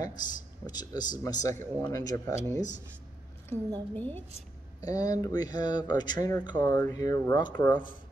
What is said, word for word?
which this is my second one in Japanese. Love it. And we have our trainer card here, Rockruff.